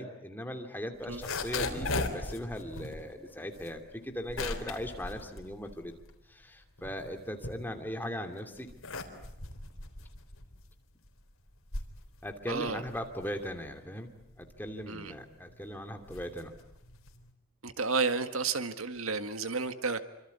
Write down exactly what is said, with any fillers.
انما الحاجات بقى مم. الشخصيه دي بسيبها ل- لساعتها. يعني فكره ان انا كده كده عايش مع نفسي من يوم ما اتولدت. فانت تسالني عن اي حاجه عن نفسي هتكلم عنها اه بقى بطبيعتي انا، يعني فاهم؟ هتكلم مم. هتكلم عنها بطبيعتي انا. انت اه يعني انت اصلا بتقول من زمان وانت